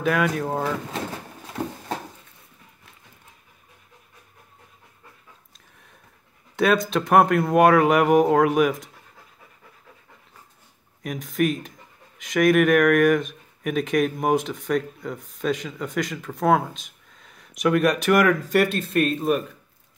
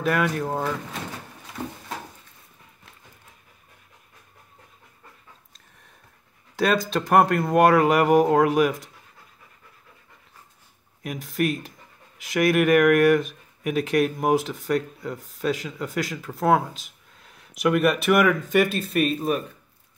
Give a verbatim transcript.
down you are. Depth to pumping water level or lift in feet. Shaded areas indicate most efficient, efficient performance. So we got two hundred fifty feet. Look,